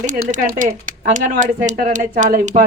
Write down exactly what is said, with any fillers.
ఎందుకంటే అంగన్వాడీ సెంటర్ అనేది చాలా ఇంపార్టెంట్.